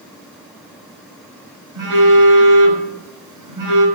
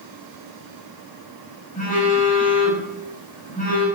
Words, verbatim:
(no speech)